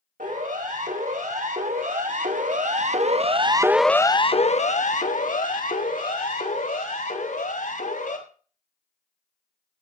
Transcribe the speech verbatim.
(no speech)